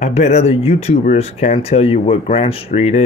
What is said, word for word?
I bet other YouTubers can't tell you what Grant Street is.